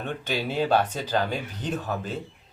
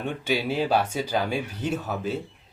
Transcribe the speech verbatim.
ট্রেনে বাসে ট্রামে ভিড় হবে